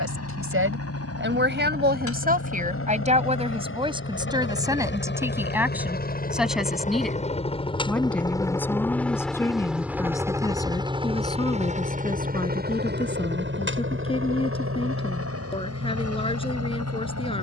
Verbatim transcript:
he said, and were Hannibal himself here, I doubt whether his voice could stir the Senate into taking action such as is needed. One day, when Solon was journeying across the desert, he was sorely distressed by the heat of the sun, and took occasionally to fainting, for having largely reinforced the army.